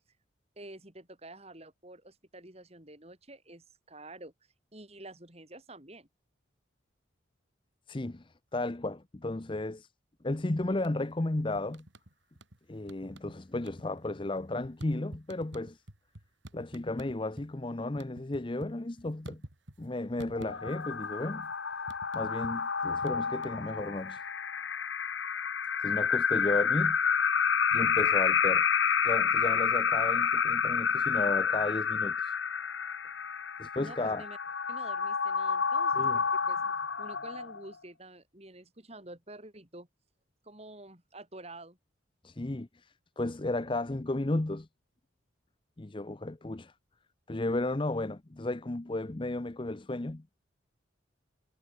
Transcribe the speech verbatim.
Eh, si te toca dejarlo por hospitalización de noche, es caro. Y las urgencias también. Sí, tal cual. Entonces, el sitio me lo habían recomendado. Eh, entonces, pues yo estaba por ese lado tranquilo, pero pues la chica me dijo así como, no, no hay necesidad. Yo, bueno, listo. Me, me relajé, pues dije, bueno, más bien esperemos que tenga mejor noche. Entonces me acosté yo a dormir y empezó el perro. Ya, entonces ya no lo hacía cada veinte treinta minutos, sino cada diez minutos. Después No, pues me cada... imagino que no dormiste nada Sí, entonces, porque pues uno con la angustia y también escuchando al perrito como atorado. sí, pues era cada cinco minutos. Y yo, "Uje, pucha". Pues yo, bueno, no, bueno. Entonces ahí como pude, medio me cogió el sueño.